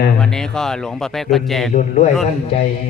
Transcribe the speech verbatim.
วันนี้ก็หลวงประเภทก็แจกรุ่นรวยมั่นใจ